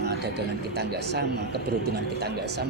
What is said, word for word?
dagangan kita nggak sama, keberuntungan kita nggak sama.